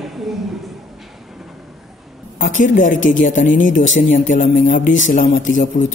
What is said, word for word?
Akhir dari kegiatan ini, dosen yang telah mengabdi selama tiga puluh